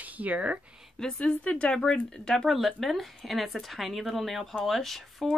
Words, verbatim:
here. This is the Deborah, Deborah Lippmann, and it's a tiny little nail polish for